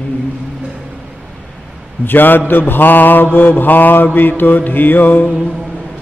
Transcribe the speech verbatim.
जद भाव भावितो धियो